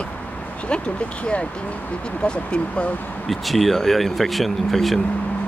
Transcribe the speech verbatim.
She like to lick here, I think, maybe because of pimple. Itchy, uh, yeah, infection, infection.